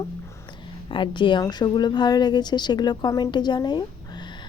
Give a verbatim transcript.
আর যে অংশগুলো ভালো লেগেছে সেগুলো কমেন্টে জানাইও।